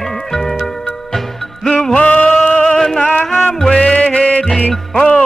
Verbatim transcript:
The one I'm waiting for.